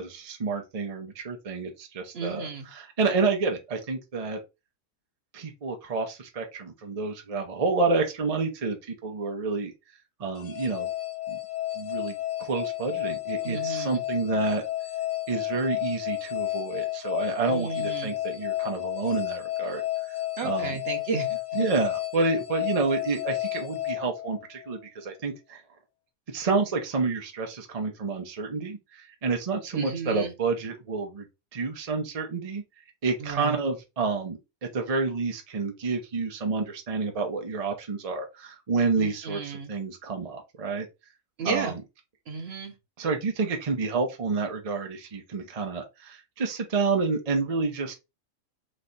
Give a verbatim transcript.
a smart thing or a mature thing. It's just, uh, Mhm. and and I get it. I think that people across the spectrum, from those who have a whole lot of extra money to the people who are really, um, you know, really close budgeting, it, it's Mhm. something that is very easy to avoid. So I, I don't want you to think Mhm. that you're kind of alone in that regard. Okay, Um, thank you. yeah, but it, but you know, it, it, I think it would be helpful in particular because I think it sounds like some of your stress is coming from uncertainty, and it's not so much that a Mhm. budget will reduce uncertainty. It kind Right. of, um, at the very least, can give you some understanding about what your options are when these sorts of Mhm. things come up, right? Yeah. Um, Mhm. so I do think it can be helpful in that regard if you can kind of just sit down and, and really just